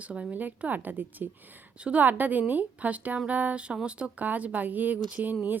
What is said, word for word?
সবাই মিলে একটু আড্ডা দিচ্ছি। শুধু আড্ডা দিইনি, ফার্স্টে আমরা সমস্ত কাজ বাগিয়ে গুছিয়ে নিয়ে